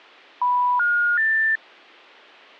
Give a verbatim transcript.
(no speech)